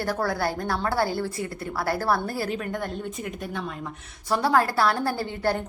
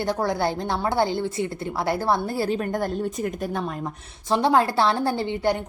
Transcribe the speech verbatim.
ഇതൊക്കെ ഉള്ളൊരു നമ്മുടെ തലയിൽ വെച്ച് കെട്ടിത്തരും. അതായത് വന്ന് കയറിയ പെണ്ണിൻ്റെ തലയിൽ വെച്ച് കെട്ടിത്തരുന്ന അമ്മായിമ്മ. സ്വന്തമായിട്ട് താനും തൻ്റെ വീട്ടുകാരും